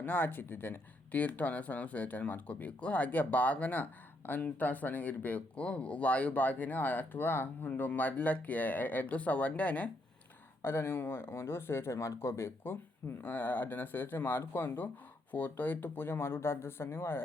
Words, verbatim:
ಹಚ್ಚುತ್ತಿದ್ದೇನೆ. ತೀರ್ಥವನ್ನು ಸಹಿತ ಮಾಡ್ಕೋಬೇಕು. ಹಾಗೆ ಬಾಗಿನ ಅಂತ ಸಹ ಇರಬೇಕು. ವಾಯುಬಾಗಿನ ಅಥವಾ ಒಂದು ಮರಳಕ್ಕೆ ಎರಡು ಸಹ ಒಂದೇ, ಅದನ್ನು ಒಂದು ಸೇರ್ಚೆ ಮಾಡ್ಕೋಬೇಕು. ಅದನ್ನು ಸೇರ್ಚೆ ಮಾಡಿಕೊಂಡು ಫೋಟೋ ಇಟ್ಟು ಪೂಜೆ ಮಾಡುವುದಾದ್ರೆ ಸಹ ನೀವು